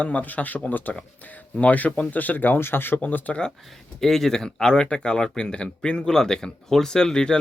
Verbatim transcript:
মাত্র সাতশো পঞ্চাশ টাকা, নয়শো পঞ্চাশের গাউন সাতশো পঞ্চাশ টাকা। এই যে দেখেন আরও একটা কালার প্রিন্ট, দেখেন প্রিন্টগুলো দেখেন, হোলসেল রিটেল